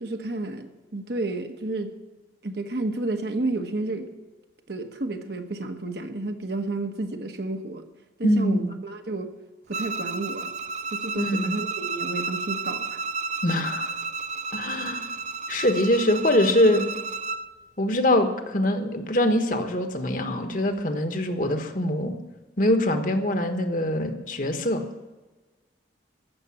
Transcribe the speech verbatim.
就是看对，就是感觉看住在家，因为有些人是的特别特别不想住家里，他比较想有自己的生活。但像我爸妈就不太管我，就最多是晚上点烟，我也当听不到吧。是，的确是，或者是我不知道，可能不知道你小时候怎么样啊？我觉得可能就是我的父母没有转变过来那个角色。